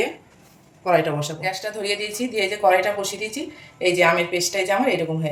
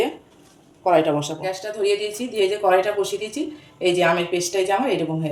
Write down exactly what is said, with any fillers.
কড়াইটা বসাবো। গ্যাসটা ধরিয়ে দিয়েছি, দিয়ে যে কড়াইটা বসিয়ে দিয়েছি, এই যে আমের পেস্টটাই যে আমার এরকম হয়ে